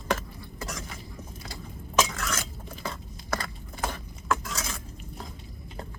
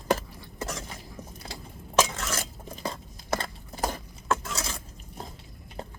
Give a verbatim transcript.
(no speech)